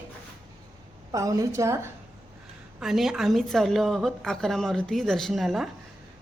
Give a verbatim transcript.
पावणे चार आणि आम्ही चाललो आहोत अकरा मारुती दर्शनाला.